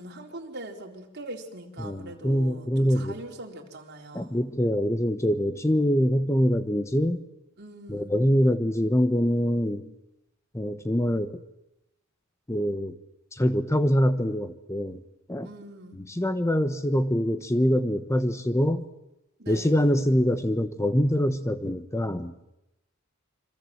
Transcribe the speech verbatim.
한 군데에서 묶여 있으니까 네, 아무래도 그런, 그런 좀 자율성이 없잖아요. 못해요. 그래서 이제 뭐 취미 활동이라든지 음. 뭐 여행이라든지 이런 거는 어, 정말 뭐 잘 못하고 살았던 것 같고 음. 시간이 갈수록 그리고 지위가 좀 높아질수록 네. 내 시간을 쓰기가 점점 더 힘들어지다 보니까